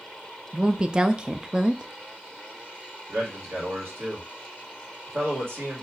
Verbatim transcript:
It won't be delicate, will it? Redmond's got orders too. The fellow what see him